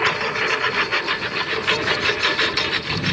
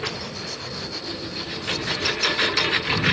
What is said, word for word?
(no speech)